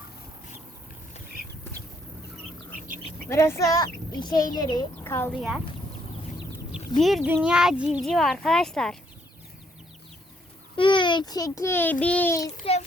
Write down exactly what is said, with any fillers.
Burası şeyleri kaldı yer. Bir dünya civciv arkadaşlar. üç, iki, bir, sıfır.